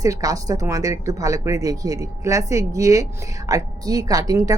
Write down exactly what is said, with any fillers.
এর কাজটা তোমাদের একটু ভালো করে দেখিয়ে দিই। ক্লাসে গিয়ে আর কি কাটিংটা